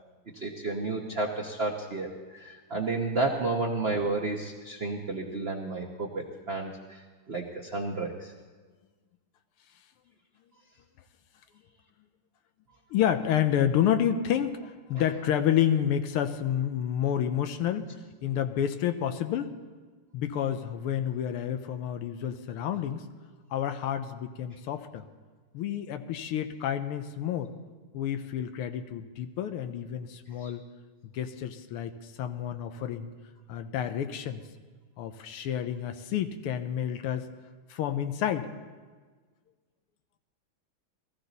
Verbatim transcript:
it's it's your new chapter starts here. And in that moment my worries shrink a little and my hope expands like a sunrise. Yeah, and uh, do not you think that traveling makes us m- more emotional in the best way possible? Because when we are away from our usual surroundings, our hearts become softer. We appreciate kindness more. We feel gratitude deeper, and even small gestures like someone offering uh, directions of sharing a seat can melt us from inside.